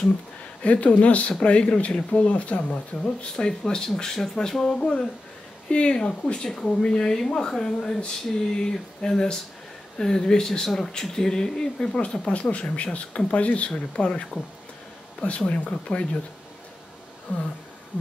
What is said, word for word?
Это у нас проигрыватели полуавтоматы. Вот стоит пластинка шестьдесят восьмого года, и акустика у меня Yamaha эн си эн эс двести сорок четыре. И мы просто послушаем сейчас композицию или парочку, посмотрим, как пойдет.